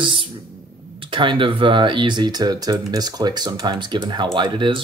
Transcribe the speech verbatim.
It's kind of uh, easy to, to misclick sometimes given how light it is.